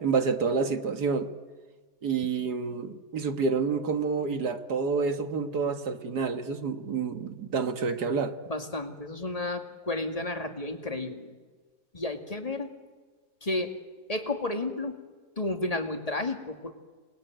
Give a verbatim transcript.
en base a toda la situación. Y, y supieron cómo hilar todo eso junto hasta el final. Eso es, mm, da mucho de qué hablar. Bastante, eso es una coherencia narrativa increíble. Y hay que ver que Echo, por ejemplo, tuvo un final muy trágico,